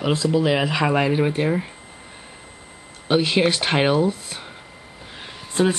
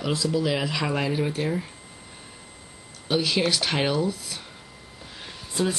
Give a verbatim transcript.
little symbol there that's highlighted right there. Over here is titles. So let's